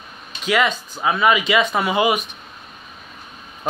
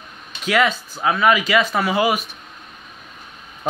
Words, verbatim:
Guests. I'm not a guest. I'm a host.